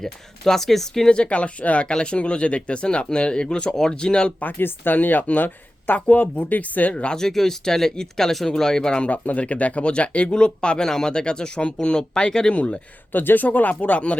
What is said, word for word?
তো আজকে স্ক্রিনে যে কালেকশনগুলো যে দেখতেছেন আপনার এগুলো হচ্ছে অরিজিনাল পাকিস্তানি আপনার তাকওয়া বুটিক্সের রাজকীয় স্টাইলে ঈদ কালেকশনগুলো এবার আমরা আপনাদেরকে দেখাবো, যা এগুলো পাবেন আমাদের কাছে সম্পূর্ণ পাইকারি মূল্যে। তো যে সকল আপুরা আপনার